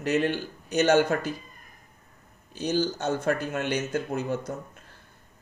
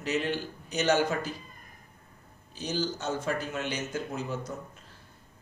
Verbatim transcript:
del এল এল alpha টি, এল alpha টি মানে লেন্থের পরিবর্তন,